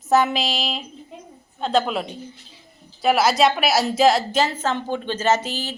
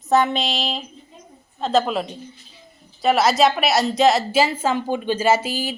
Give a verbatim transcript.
સામે અદપલોટી. ચલો આજે આપણે અધ્યયન સંપુટ ગુજરાતી